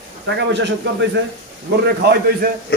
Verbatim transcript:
টাকা পয়সা শোধ করতেছে, গরুরে খাওয়াইতেছে।